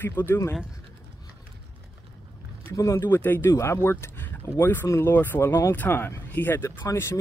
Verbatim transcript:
people do, man. People gonna do what they do. I worked away from the Lord for a long time. He had to punish me.